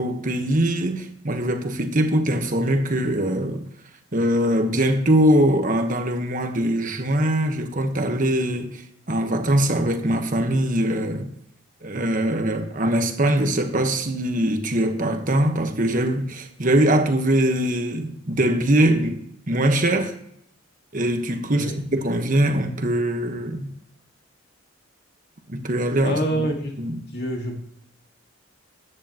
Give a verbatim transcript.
au pays. Moi, je vais profiter pour t'informer que euh, euh, bientôt, euh, dans le mois de juin, je compte aller en vacances avec ma famille euh, euh, en Espagne. Je ne sais pas si tu es partant parce que j'ai eu, j'ai eu à trouver des billets moins chers. Et du coup, si ça te convient, on peut, on peut aller ensemble. Euh, je, je,